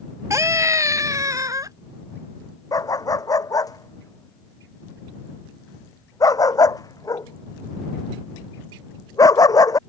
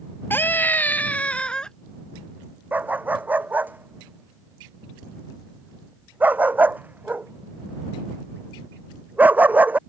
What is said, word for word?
(no speech)